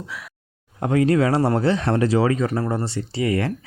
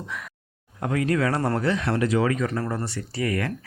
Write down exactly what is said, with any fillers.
അപ്പോൾ ഇനി വേണം നമുക്ക് അവൻ്റെ ജോഡിക്ക് ഒരെണ്ണം കൂടെ ഒന്ന് സെറ്റ് ചെയ്യാൻ.